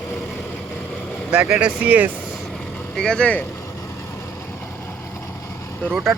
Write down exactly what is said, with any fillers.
ব্যাকেটে CS, ঠিক আছে। তো রোটার